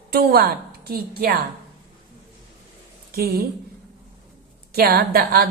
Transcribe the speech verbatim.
to what कि क्या, कि क्या द